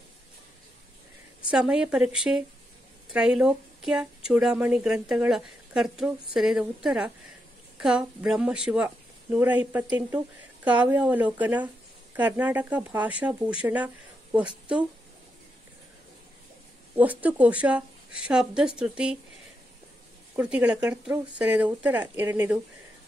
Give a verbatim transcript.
ಸಮಯ ಪರೀಕ್ಷೆ ತ್ರೈಲೋಕ್ಯ ಚೂಡಾಮಣಿ ಗ್ರಂಥಗಳ ಕರ್ತೃ ಸರಿಯಾದ ಉತ್ತರ ಕ ಬ್ರಹ್ಮಶಿವ. ನೂರ ಇಪ್ಪತ್ತೆಂಟು ಕಾವ್ಯಾವಲೋಕನ ಕರ್ನಾಟಕ ಭಾಷಾಭೂಷಣ ವಸ್ತು ವಸ್ತುಕೋಶ ಶಬ್ದಸ್ತುತಿ ಕೃತಿಗಳ ಕರ್ತೃ ಸರಿಯಾದ ಉತ್ತರ ಎರಡನೇದು